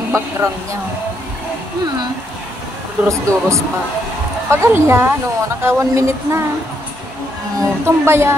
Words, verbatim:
background niya. Hmm. Duros-duros pa. Pagal yan, oh. Naka one minute na. Oh, tumba yan.